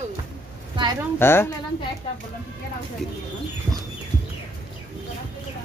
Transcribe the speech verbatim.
হ্যাঁ